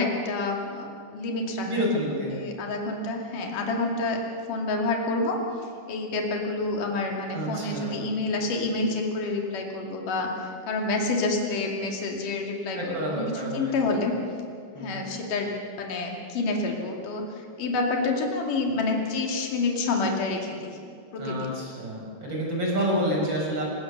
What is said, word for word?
একটা আ লিমিট রাখা বিরতি নিতে। যে আধা ঘন্টা হ্যাঁ, আধা ঘন্টা ফোন ব্যবহার করব। এই ব্যাপারগুলো আমার মানে ফোনে আচ্ছা। যদি ইমেইল আসে ইমেইল চেক করে রিপ্লাই করব বা কারো মেসেজ আসলে মেসেজের রিপ্লাই চেক করব। করা কোনো কিছু দরকার হবে। কিনতে হলে হুম। হ্যাঁ, সেটার মানে কিনে ফেলবো। তো এই ব্যাপারটার জন্য আমি মানে ত্রিশ মিনিট সময়টা রেখে দেই প্রতিদিন। আচ্ছা। এটা কিন্তু বেশ ভালো বললেন যে আসলে আপ